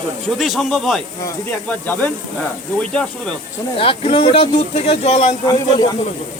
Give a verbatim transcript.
যদি সম্ভব হয় যদি একবার যাবেন ওইটা শুধু ব্যবস্থা এক কিলোমিটার দূর থেকে জল আনতে হবে।